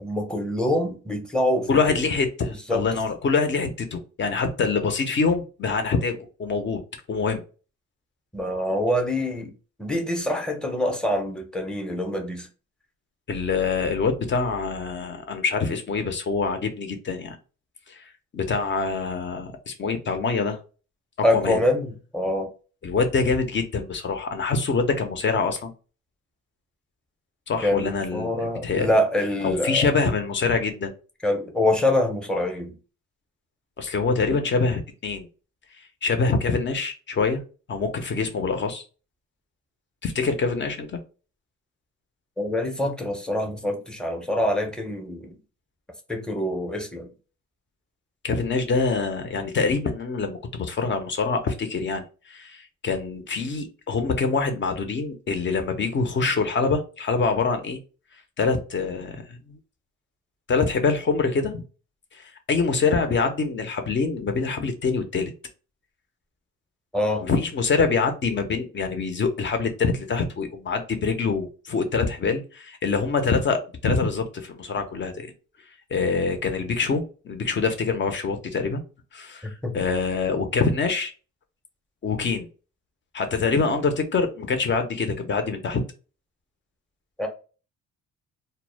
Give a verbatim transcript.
هم كلهم بيطلعوا في كل واحد ليه الحته. حته، الله بالظبط. ينور، كل واحد ليه حتته، يعني حتى اللي بسيط فيهم بقى هنحتاجه وموجود ومهم. ما هو دي دي دي صراحة الحتة اللي ناقصة عند التانيين اللي هم الديسك. ال- الواد بتاع، انا مش عارف اسمه ايه بس هو عاجبني جدا يعني. بتاع اسمه ايه بتاع الميه ده، اقوى مان. اكوامان اه. الواد ده جامد جدا بصراحه، انا حاسه الواد ده كان مصارع اصلا، صح كان ولا انا اللي مصارع، بيتهيألي؟ لا او ال... في شبه من مصارع جدا. كان هو شبه المصارعين. اصل هو تقريبا شبه اتنين، شبه كيفن ناش شويه، او ممكن في جسمه بالاخص. تفتكر كيفن ناش انت؟ أنا بقالي فترة الصراحة ما اتفرجتش على مصارعة، لكن أفتكره اسما. كيفن ناش ده يعني تقريبا انا لما كنت بتفرج على المصارعه افتكر يعني كان في هم كام واحد معدودين اللي لما بيجوا يخشوا الحلبه، الحلبه عباره عن ايه؟ ثلاث ثلاث حبال حمر كده. اي مصارع بيعدي من الحبلين ما بين الحبل التاني والتالت. اه. مفيش مصارع بيعدي ما بين، يعني بيزق الحبل التالت لتحت ويقوم معدي برجله فوق الثلاث حبال، اللي هم ثلاثه ثلاثه بالظبط في المصارعه كلها تقريبا. آه كان البيك شو، البيك شو ده افتكر ما بعرفش يوطي تقريبا. آه وكيفن ناش وكين. حتى تقريبا اندرتيكر ما كانش بيعدي كده، كان بيعدي من تحت.